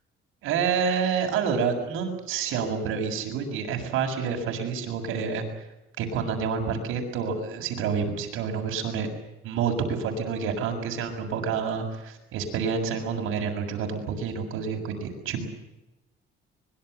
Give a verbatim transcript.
Ehm, allora, non siamo bravissimi, quindi è facile, è facilissimo che, che quando andiamo al parchetto eh, si trovi- si trovino persone molto più forti di noi che anche se hanno poca esperienza nel mondo, magari hanno giocato un pochino così, quindi ci